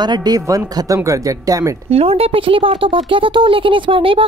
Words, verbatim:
हमारा day one खत्म कर दिया, डैम इट। लौंडे पिछली बार तो भाग गया था तू, लेकिन इस बार नहीं भाग